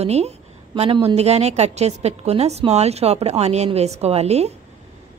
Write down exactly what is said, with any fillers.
మనం ముందుగానే కట్ చేసి పెట్టుకున్న స్మాల్ చాప్డ్ ఆనియన్ వేసుకోవాలి.